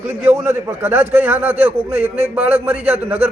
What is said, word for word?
તકલીફ જેવું નથી, પણ કદાચ કંઈ હા ના થાય, કોકને એકને એક બાળક મરી જાય તો નગર